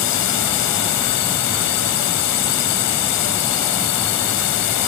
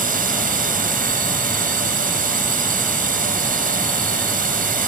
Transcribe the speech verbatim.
(no speech)